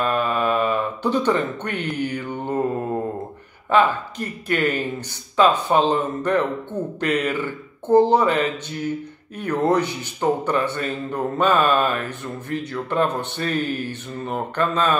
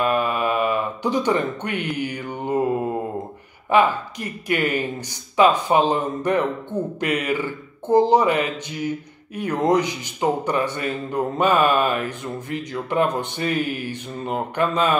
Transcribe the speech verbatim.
Ah, tudo tranquilo? Aqui quem está falando é o Cooper Colored e hoje estou trazendo mais um vídeo para vocês no canal.